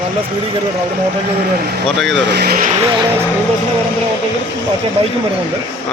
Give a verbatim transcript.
നല്ല സ്പീഡിൽ കയറി വരണം. അവിടെ നിന്ന് ഓവർടേക്ക് ചെയ്ത് വരുവാണ്. ഓവർടേക്ക് ചെയ്ത് വരും. അവിടെ സ്കൂൾ ബസ്സിനെ വരുന്ന ഓവർടേക്ക് മറ്റേ ബൈക്കും വരുന്നുണ്ട്.